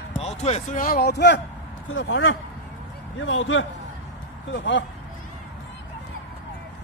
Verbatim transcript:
往后退，孙杨往后退，退到旁上，你往后退，退到旁。